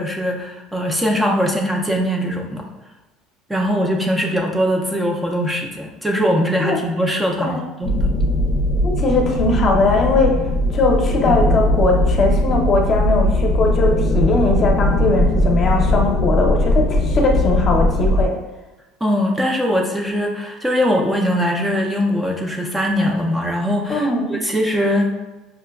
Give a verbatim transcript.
是呃线上或者线下见面这种的。然后我就平时比较多的自由活动时间，就是我们这里还挺多社团活动的。那其实挺好的呀，因为就去到一个国全新的国家没有去过，就体验一下当地人是怎么样生活的，我觉得是个挺好的机会。嗯，但是我其实就是因为我我已经来这英国就是三年了嘛，然后我嗯。其实